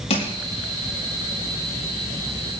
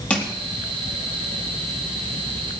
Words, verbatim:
(no speech)